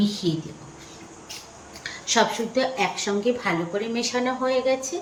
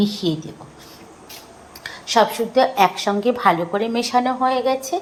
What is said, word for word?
মিশিয়ে দেব। সব শুদ্ধ একসঙ্গে ভালো করে মেশানো হয়ে গেছে।